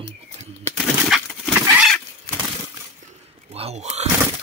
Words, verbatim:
Wow.